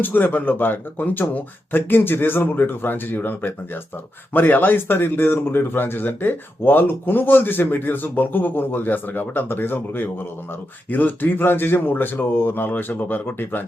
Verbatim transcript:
పెంచుకునే పనిలో భాగంగా కొంచెము తగ్గించి రీజనబుల్ రేటు ఫ్రాంచైజీ ఇవ్వడానికి ప్రయత్నం చేస్తారు. మరి ఎలా ఇస్తారు ఈ రీజనబుల్ రేటు ఫ్రాంచైజీ అంటే వాళ్ళు కొనుగోలు చేసే మెటీరియల్స్ బల్క్గా కొనుగోలు చేస్తారు కాబట్టి అంత రీజనబుల్ గా ఇవ్వగలుగుతున్నారు. ఈ రోజు టీ ఫ్రాంచైజీ మూడు లక్షలు నాలుగు లక్షల రూపాయలకు టీ ఫ్రాంచైజీ